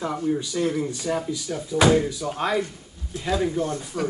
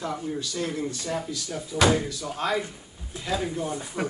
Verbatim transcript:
thought we were saving the sappy stuff till later, so I haven't gone first.